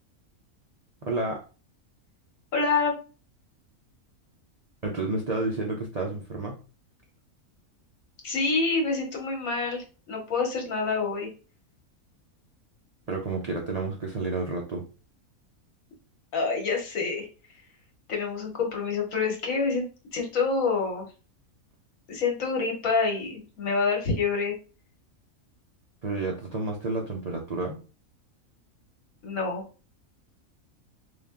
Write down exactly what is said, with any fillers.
Hola, Hola, entonces me estabas diciendo que estabas enferma. sí, me siento muy mal, no puedo hacer nada hoy. Pero como quiera tenemos que salir al rato. Ay, ya sé, tenemos un compromiso, pero es que me sien- siento, siento gripa y me va a dar fiebre. Pero ya te tomaste la temperatura. No,